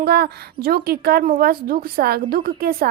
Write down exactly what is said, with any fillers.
जो कि कर्मवश दुख दुख के साथ